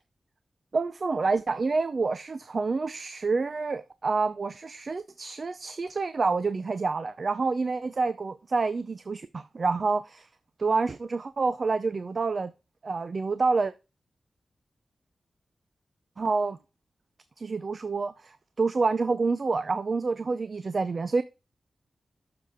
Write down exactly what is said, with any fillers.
跟父母来讲，因为我是从十啊、呃，我是十十七岁吧，我就离开家了。然后因为在国在异地求学，然后读完书之后，后来就留到了呃留到了，然后继续读书，读书完之后工作，然后工作之后就一直在这边，所以